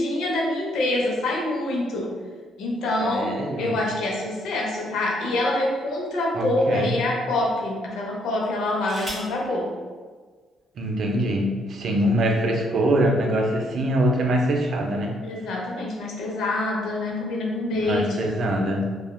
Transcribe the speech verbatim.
vendinha da minha empresa, sai muito. Então, eu Sério? acho que é sucesso, tá. E ela veio contrapor Ok. ali a copy, aquela copy, ela vai contrapor. Entendi. Sim, uma é frescura, um negócio assim, a outra é mais fechada, né? Exatamente, mais pesada, né, combina com Mais beige. pesada.